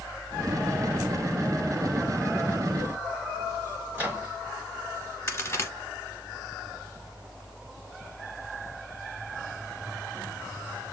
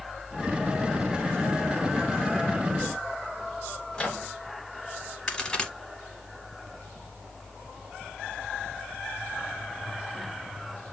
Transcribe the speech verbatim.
(no speech)